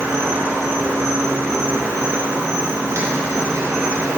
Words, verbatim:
(no speech)